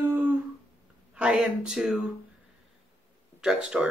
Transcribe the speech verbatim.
high-end to drugstore.